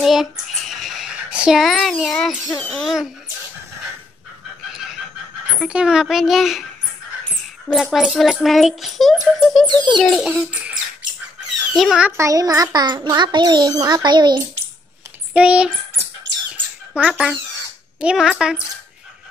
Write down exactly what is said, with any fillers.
ya. Sian ya. Oke, mau ngapain ya? Bolak-balik bolak-balik. Juli. Yui mau apa? Yui mau apa? Mau apa Yui? Mau apa Yui? Yui. Mau apa? Yui mau apa?